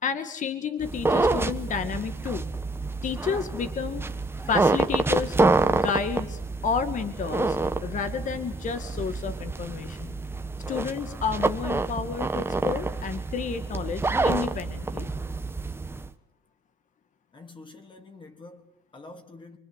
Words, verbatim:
and it's changing the teacher student dynamic too. Teachers become facilitators, guides, or mentors rather than just source of information. Students are more empowered to explore and create knowledge independently. And social learning network allow students